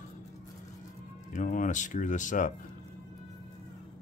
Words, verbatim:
You don't want to screw this up.